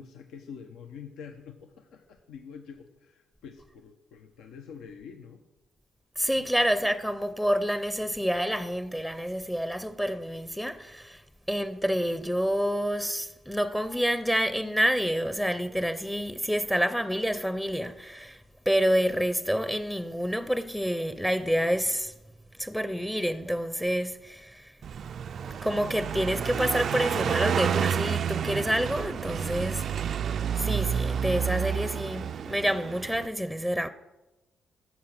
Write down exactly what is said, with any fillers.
saque su demonio interno, digo yo, pues por, por tal de sobrevivir, ¿no? Sí, claro, o sea, como por la necesidad de la gente, la necesidad de la supervivencia, entre ellos no confían ya en nadie, o sea, literal, si, si está la familia, es familia, pero de resto en ninguno porque la idea es supervivir, entonces como que tienes que pasar por encima de los demás si tú quieres algo, entonces sí, sí, de esa serie sí me llamó mucho la atención ese drama.